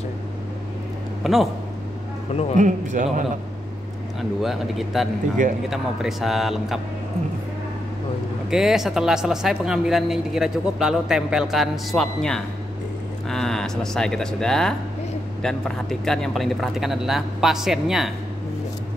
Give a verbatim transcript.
Penuh. Penuh. Hmm, bisa penuh, penuh. Yang dua kedikitan. Tiga. Nah, ini kita mau periksa lengkap. Oh, iya. Oke, setelah selesai pengambilannya dikira cukup, lalu tempelkan swabnya. Nah, selesai kita sudah. Dan perhatikan, yang paling diperhatikan adalah pasiennya.